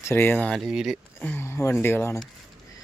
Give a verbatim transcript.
ചെറിയ നാല് വീല് വണ്ടികളാണ്.